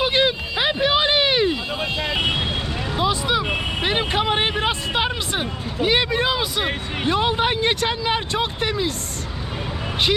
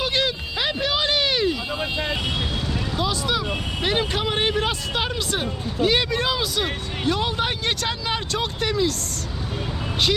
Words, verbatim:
bugün. Happy Holi! Dostum, benim kamerayı biraz tutar mısın? Niye biliyor musun? Yoldan geçenler çok temiz.